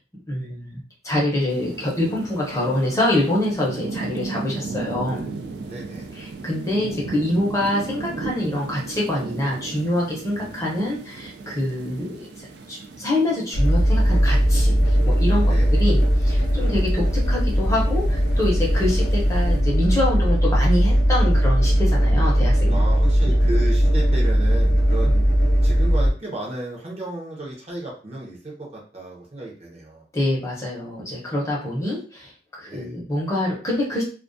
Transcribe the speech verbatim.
음. 자리를 겨 일본 분과 결혼해서 일본에서 이제 자리를 잡으셨어요. 네네. 근데 이제 그 이모가 생각하는 이런 가치관이나 중요하게 생각하는 그 이제 주 삶에서 중요하게 생각하는 가치 뭐 이런 네. 것들이 좀 되게 독특하기도 하고 또 이제 그 시대가 이제 민주화 운동을 또 많이 했던 그런 시대잖아요, 대학생 아 확실히 그 시대 때면은 그런 지금과는 꽤 많은 환경적인 차이가 분명히 있을 것 같다고 생각이 되네요. 네 맞아요. 이제 그러다 보니 네. 그 뭔가 근데 그